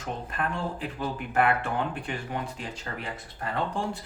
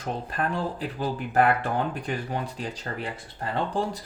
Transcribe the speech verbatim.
control panel, it will be bagged on because once the H R V access panel opens,